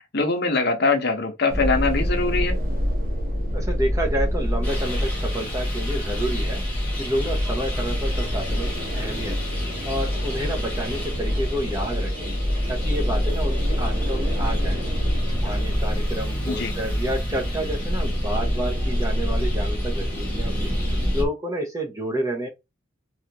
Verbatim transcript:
लोगों में लगातार जागरूकता फैलाना भी ज़रूरी है। वैसे देखा जाए तो लंबे समय तक सफलता के लिए ज़रूरी है कि लोग ना समय-समय पर संसाधनों की अहमियत और उन्हें ना बचाने के तरीके को याद रखें, ताकि ये बातें ना उनकी आदतों में आ जाएँ। स्थानीय कार्यक्रम, जी। पोस्टर या चर्चा जैसे ना बार-बार की जाने वाली जागरूकता गतिविधियाँ भी लोगों को ना इससे जोड़े रहने